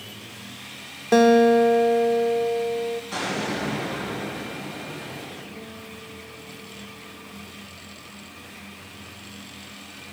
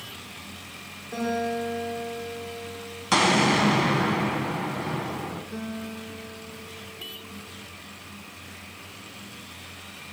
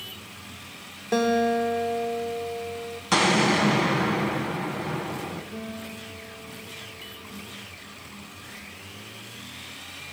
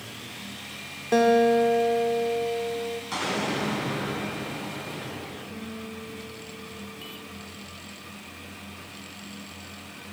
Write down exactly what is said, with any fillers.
(no speech)